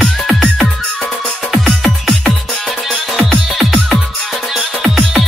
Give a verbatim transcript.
(no speech)